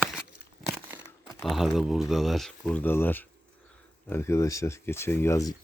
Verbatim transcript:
Aha da buradalar. Buradalar. Arkadaşlar geçen yaz